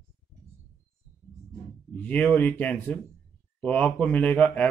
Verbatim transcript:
ये और ये कैंसिल, तो आपको मिलेगा